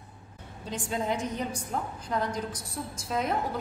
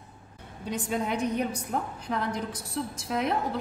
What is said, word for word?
بالنسبه لهذه هي البصله، حنا غنديروا كسكسو بالتفايه